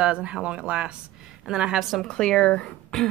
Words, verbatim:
does and how long it lasts. And then I have some clear